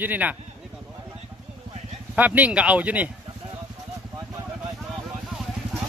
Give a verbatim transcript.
ยี่นี่นะภาพนิ่งก็เอาอยู่นี่